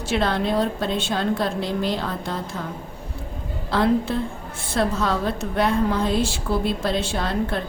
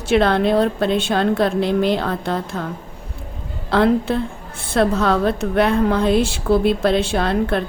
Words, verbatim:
चिढ़ाने और परेशान करने में आता था। अंत स्वभावत वह महेश को भी परेशान करता